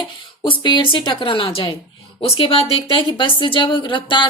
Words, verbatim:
उस पेड़ से टकरा ना जाए। उसके बाद देखता है कि बस जब रफ्तार